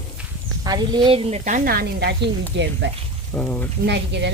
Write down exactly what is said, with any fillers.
அதிலே இருந்து தான் நான் இந்த அசி ஊற்றி வைப்பேன். நடிக்கிற